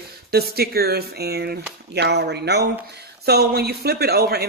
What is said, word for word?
the stickers, and y'all already know. So when you flip it over in